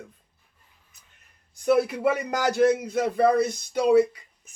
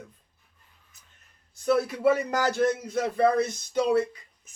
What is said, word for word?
So you can well imagine the very stoic